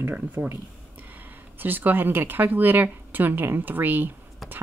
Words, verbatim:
hundred forty. So just go ahead and get a calculator. Two hundred three